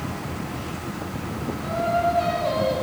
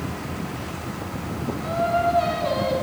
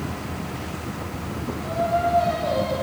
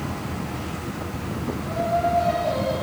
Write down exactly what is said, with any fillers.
(no speech)